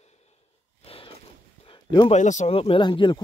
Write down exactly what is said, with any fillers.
niman baa ila socdo meelahan geela